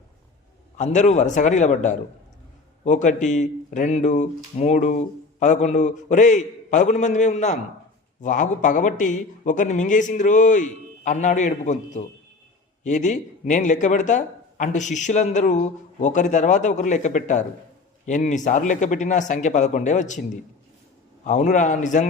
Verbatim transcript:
అందరూ వరుసగా నిలబడ్డారు. ఒకటి, రెండు, మూడు, పదకొండు. ఒరేయ్, పదకొండు మంది మేము ఉన్నాం. వాగు పగబట్టి ఒకరిని మింగేసింది రోయ్ అన్నాడు ఏడుపు గొంతుతో. ఏది, నేను లెక్క పెడతా అంటూ శిష్యులందరూ ఒకరి తర్వాత ఒకరు లెక్క పెట్టారు. ఎన్నిసార్లు లెక్క పెట్టినా సంఖ్య పదకొండే వచ్చింది. అవునురా, నిజంగా